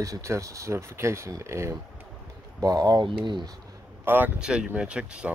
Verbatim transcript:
test certification, and by all means, all I can tell you, man, check this out.